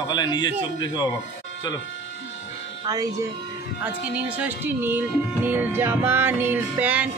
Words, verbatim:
সকালে নিজের চোখ দেখে অবাক। চলো। আর এই যে আজকে নীল ষষ্ঠী, নীল নীল জামা, নীল প্যান্ট,